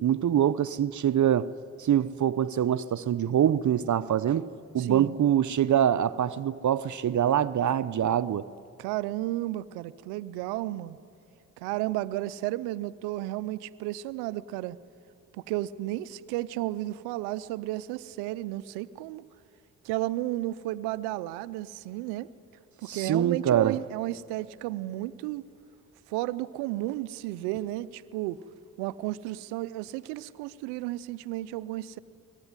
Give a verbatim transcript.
muito louco, assim, que chega, se for acontecer alguma situação de roubo que ele estava fazendo, o Sim. banco chega, a parte do cofre chega a alagar de água. Caramba, cara, que legal, mano. Caramba, agora é sério mesmo, eu tô realmente impressionado, cara. Porque eu nem sequer tinha ouvido falar sobre essa série. Não sei como que ela não, não foi badalada assim, né? Porque Sim, realmente é uma, cara. é uma estética muito fora do comum de se ver, né? Tipo, uma construção. Eu sei que eles construíram recentemente algumas séries